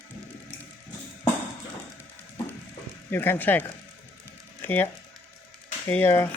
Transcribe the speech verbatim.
You can check here, here,